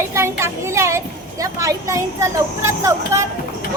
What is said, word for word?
pipeline टाकलेल्या आहेत, या पाईपलाईनचा लवकरात लवकर